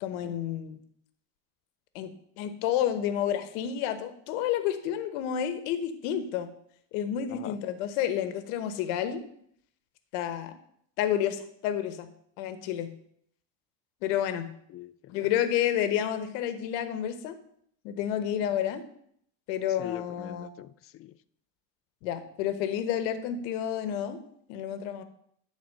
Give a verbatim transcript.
como en, en, en todo, demografía, to- toda la cuestión como es, es distinto, es muy distinto. Ajá. Entonces la industria musical está, está curiosa, está curiosa acá en Chile. Pero bueno, Sí, yo genial. creo que deberíamos dejar aquí la conversa. Me tengo que ir ahora, Sí, yo también me pero tengo que seguir. ya, pero feliz de hablar contigo de nuevo en el otro momento.